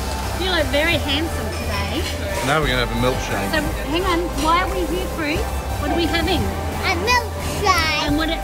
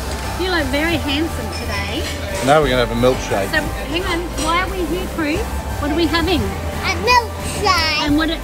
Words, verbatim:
You look very handsome today. Now we're going to have a milkshake. So, hang on. Why are we here, Chris? What are we having? A milkshake. And what